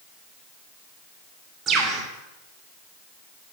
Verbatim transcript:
(no speech)